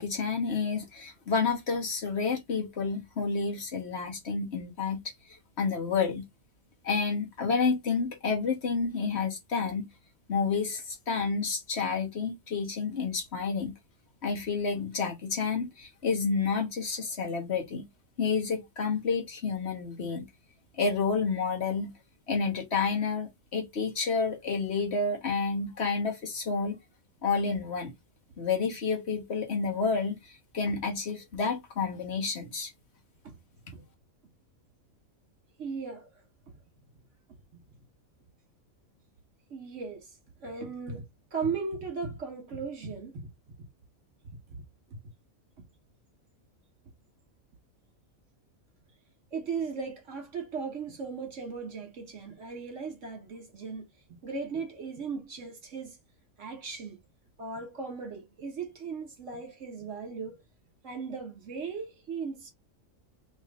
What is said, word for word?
Chan is one of those rare people who leaves a lasting impact on the world. And when I think everything he has done, movies, stunts, charity, teaching, inspiring, I feel like Jackie Chan is not just a celebrity. He is a complete human being, a role model, an entertainer, a teacher, a leader, and kind of a soul all in one. Very few people in the world can achieve that combinations. Yeah, yes. And coming to the conclusion, it is like after talking so much about Jackie Chan, I realized that this gen- greatness isn't just his action or comedy. Is it in his life, his value, and the way he inspires